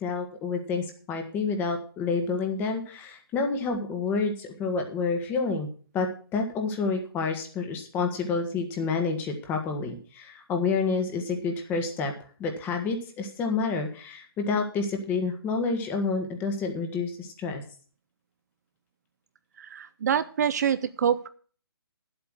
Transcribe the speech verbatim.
dealt with things quietly without labeling them. Now we have words for what we're feeling, but that also requires responsibility to manage it properly. Awareness is a good first step, but habits still matter. Without discipline, knowledge alone doesn't reduce the stress. That pressure to cope